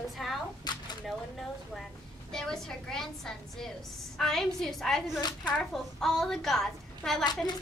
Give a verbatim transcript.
knows how, and no one knows when. There was her grandson, Zeus. I am Zeus. I am the most powerful of all the gods. My weapon is